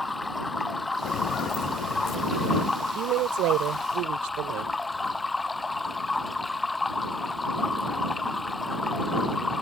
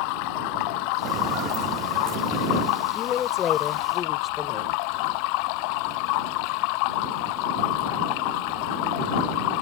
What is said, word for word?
A few minutes later, we reached the lake.